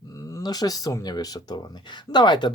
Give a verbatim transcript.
Ну, щось сумніви, що то вони. Давайте